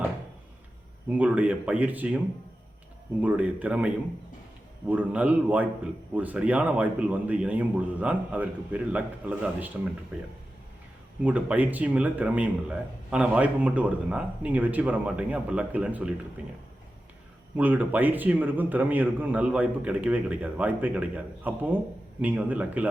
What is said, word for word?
உங்களுடைய பயிற்சியும் உங்களுடைய திறமையும் ஒரு நல் வாய்ப்பில், ஒரு சரியான வாய்ப்பில் வந்து இணையும் பொழுதுதான் அதற்கு பேர் லக் அல்லது அதிர்ஷ்டம் என்று பெயர். உங்கள்கிட்ட பயிற்சியும் இல்லை, திறமையும் இல்லை, ஆனால் வாய்ப்பு மட்டும் வருதுன்னா நீங்கள் வெற்றி பெற மாட்டீங்க, அப்போ லக் இல்லைன்னு சொல்லிட்டு இருப்பீங்க. உங்கள்கிட்ட பயிற்சியும் இருக்கும், திறமையும் இருக்கும், நல் வாய்ப்பு கிடைக்கவே கிடைக்காது, வாய்ப்பே கிடைக்காது, அப்போவும் நீங்கள் வந்து லக் இல்லை